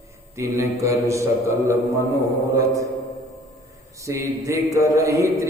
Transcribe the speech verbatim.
तिन कर सकल मनोरथ, सिद्धि करहि